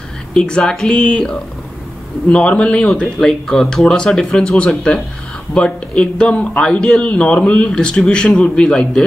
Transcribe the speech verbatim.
Exactly normal नहीं होते, like like, थोड़ा सा डिफरेंस हो सकता है, बट एकदम ideal normal distribution would be like this.